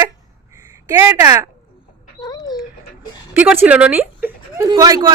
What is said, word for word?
কে এটা কি করছিল ননি? কই কই